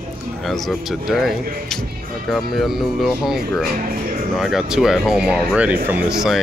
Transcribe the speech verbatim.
As of today, I got me a new little homegirl. You know, I got two at home already from the same